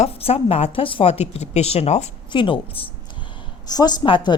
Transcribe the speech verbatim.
of some methods for the preparation of phenols. First method